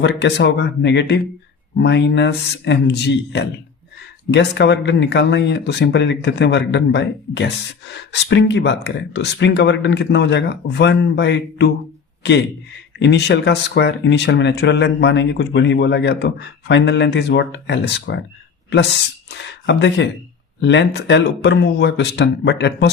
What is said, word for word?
Work कैसा होगा, negative minus M G L. Gas का वर्क डन निकालना ही है तो सिंपली लिख देते हैं work done by gas. Spring की बात करें तो स्प्रिंग का वर्क डन कितना हो जाएगा, वन बाई टू के इनिशियल का स्क्वायर, इनिशियल में नेचुरल लेंथ मानेंगे, कुछ नहीं बोला गया तो final length is what, L square plus. अब देखिए लेंथ एल ऊपर मूव हुआ है पिस्टन, बट एटमॉस्फेयर